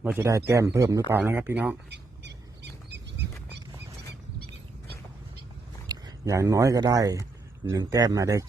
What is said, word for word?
ว่าจะได้แต้มเพิ่มหรือเปล่านะครับพี่น้องอย่างน้อยก็ได้หนึ่งแต้มมาได้